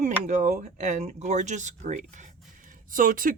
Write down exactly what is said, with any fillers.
flamingo, and gorgeous grape. So to